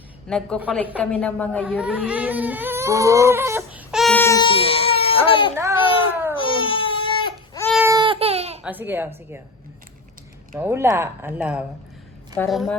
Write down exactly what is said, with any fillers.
Nagko-collect kami ng mga urine, poops, pee-pee. Oh no! Ah, sige, ah, sige. Maula, alaw. Para ma